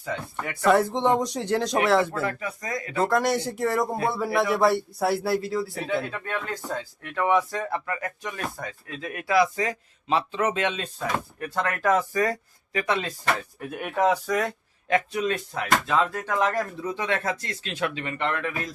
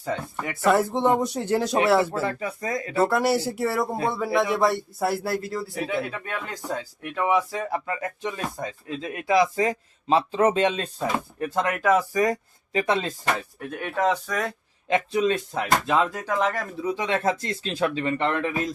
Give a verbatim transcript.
সাইজগুলো অবশ্যই জেনে সবাই আসবেন দোকানে এসে কি এরকম বলবেন না যে ভাই সাইজ নাই ভিডিও দিছেন কেন। এটা বিয়াল্লিশ সাইজ, এটাও আছে আপনার একচল্লিশ সাইজ, এই যে এটা আছে মাত্র বিয়াল্লিশ সাইজ, এছাড়া এটা আছে তেতাল্লিশ সাইজ, এই যে এটা আছে একচল্লিশ সাইজ। যার যেটা লাগে আমি দ্রুত দেখাচ্ছি, স্ক্রিনশট দিবেন কারণ এটা রিল